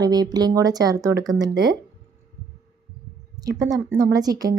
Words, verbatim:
കറിവേപ്പിലയും കൂടെ ചേർത്ത് കൊടുക്കുന്നുണ്ട്. ഇപ്പം നമ്മളെ ചിക്കൻ